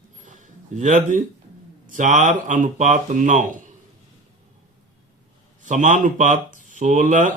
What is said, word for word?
यदि चार अनुपात नौ समानुपात सोलह